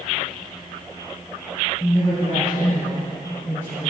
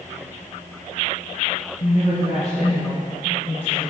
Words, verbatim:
In Europe,